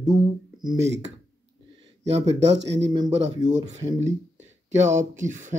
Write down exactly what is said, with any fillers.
Do make. यहाँ पे does any member of your family, क्या आपकी